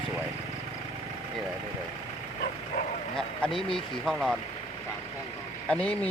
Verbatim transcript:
สวยนี่เลยนี่เลยนะฮะอันนี้มีกี่ห้องนอนสามห้องนอนอันนี้มี